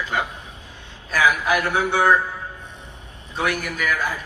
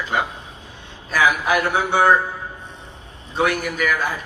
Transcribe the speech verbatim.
club. And I remember going in there, I